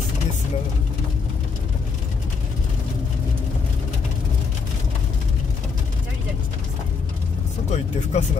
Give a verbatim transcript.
いいですね。ジャリジャリしてますね。外行ってふかすな。